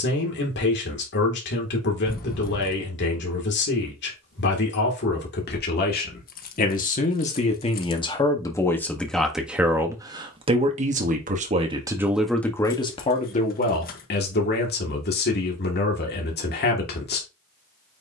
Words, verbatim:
same impatience urged him to prevent the delay and danger of a siege by the offer of a capitulation. And as soon as the Athenians heard the voice of the Gothic herald, they were easily persuaded to deliver the greatest part of their wealth as the ransom of the city of Minerva and its inhabitants.